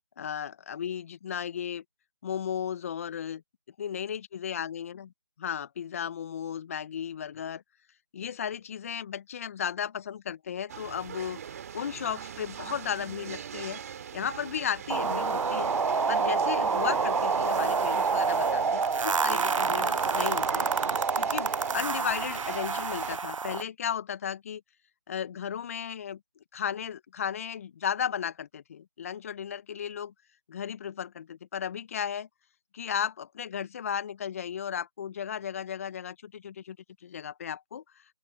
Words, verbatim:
अ, अभी जितना ये मोमोज़ और इतनी नई-नई चीज़ें आ गई हैं ना। हाँ, पिज़्ज़ा, मोमोज़, मैगी, बर्गर ये सारी चीज़ें बच्चे अब ज़्यादा पसंद करते हैं, तो अब उन शॉप्स पे बहुत ज़्यादा भीड़ लगती है। यहाँ पर भी आती है, भीड़ होती है, पर जैसे हुआ करती थी हमारे पेरेंट्स वगैरह बताते हैं, उस तरीके की भीड़ नहीं होती है। क्योंकि अनडिवाइडेड अटेंशन मिलता था। पहले क्या होता था कि अ, घरों में खाने खाने ज़्यादा बना करते थे। लंच और डिनर के लिए लोग घर ही प्रेफ़र करते थे। पर अभी क्या है कि आप अपने घर से बाहर निकल जाइए और आपको जगह-जगह, जगह-जगह, छोटे-छोटे, छोटे-छोटे जगह पे आपको